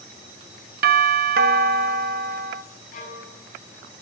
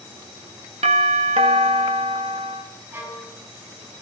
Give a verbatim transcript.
(no speech)